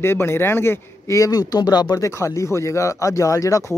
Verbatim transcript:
बने रहणगे, ये भी उत्तों बराबर ते खाली हो जाएगा। आ जाल जिहड़ा